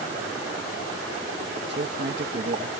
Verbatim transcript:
Check ninety video.